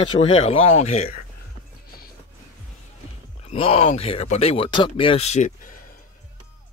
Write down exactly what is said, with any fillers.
Natural hair, long hair. Long hair, but they would tuck their shit